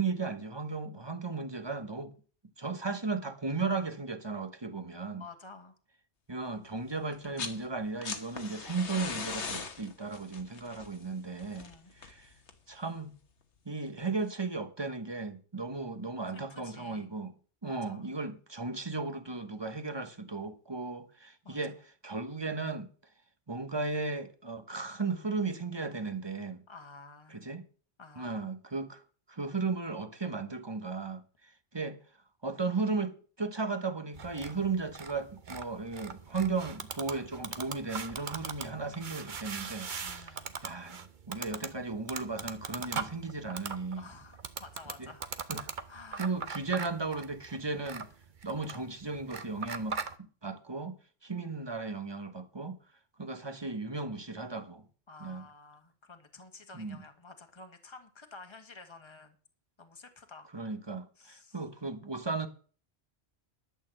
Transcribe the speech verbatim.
일이 아니지. 환경, 환경 문제가 너무, 저 사실은 다 공멸하게 생겼잖아, 어떻게 보면. 맞아. 어, 경제 발전의 문제가 아니라 이거는 이제 생존의 문제가 될 수도 있다라고 지금 생각을 하고 있는데, 음, 참, 이 해결책이 없다는 게 너무, 너무 안타까운 슬프지. 상황이고, 어, 맞아. 이걸 정치적으로도 누가 해결할 수도 없고, 이게 맞아. 결국에는 뭔가의 어, 큰 흐름이 생겨야 되는데, 아, 그지? 아, 어, 그, 그, 그 흐름을 어떻게 만들 건가. 이게 어떤 흐름을 쫓아가다 보니까 이 흐름 자체가 뭐, 이 환경 보호에 조금 도움이 되는 이런 흐름이 하나 생기면 좋겠는데, 음, 야, 우리가 여태까지 온 걸로 봐서는 그런 일이 생기질 않으니, 맞아, 이게 맞아. 또 규제를 한다고 그러는데 규제는 너무 정치적인 것에 영향을 막 받고 힘 있는 나라에 영향을 받고 그러니까 사실 유명무실하다고 그냥 아, 그런데 정치적인 음 영향, 맞아. 그런 게 참 크다. 현실에서는 너무 슬프다. 그러니까 그, 그 못 사는